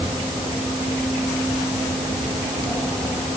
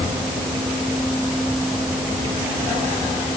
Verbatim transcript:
(no speech)